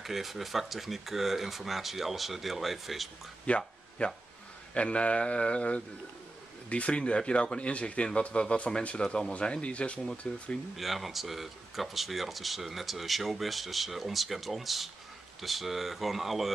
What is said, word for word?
Even vaktechniek uh, informatie, alles uh, delen wij op Facebook. Ja, ja. En uh, die vrienden, heb je daar ook een inzicht in wat, wat, wat voor mensen dat allemaal zijn, die zeshonderd uh, vrienden? Ja, want uh, de kapperswereld is uh, net uh, showbiz, dus uh, ons kent ons. Dus uh, gewoon alle